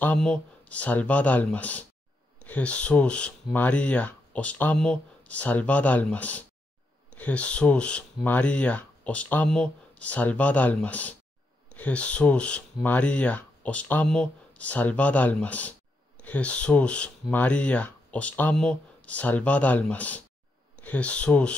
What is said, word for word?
amo, salvad almas. Jesús, María, os amo, salvad almas. Jesús, María, os amo, salvad almas. Jesús, María, os amo, salvad almas. Jesús, María, os amo, salvad almas. Jesús,